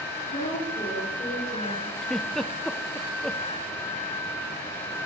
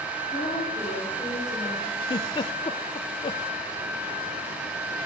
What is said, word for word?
Ok, entendi.